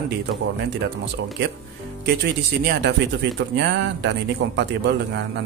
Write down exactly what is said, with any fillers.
di toko online tidak termasuk ongkir. Oke cuy, di sini ada fitur-fiturnya dan ini kompatibel dengan